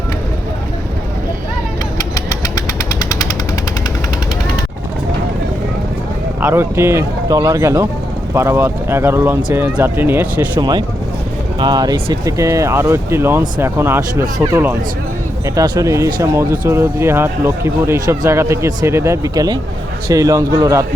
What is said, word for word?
আরও একটি ট্রলার গেল পারাবত এগারো লঞ্চে যাত্রী নিয়ে শেষ সময়। আর এই সাইড থেকে আরও একটি লঞ্চ এখন আসলো, ছোট লঞ্চ। এটা আসলে ইলিশা, মৌজু, চৌধুরীহাট, লক্ষ্মীপুর এইসব জায়গা থেকে ছেড়ে দেয় বিকেলে, সেই লঞ্চগুলো রাত